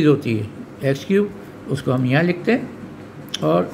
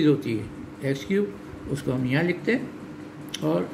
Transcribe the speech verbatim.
होती है x cube, उसको हम यहाँ लिखते हैं और